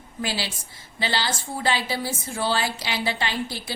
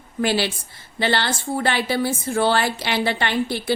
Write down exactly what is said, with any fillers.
minutes. The last food item is raw egg and the time taken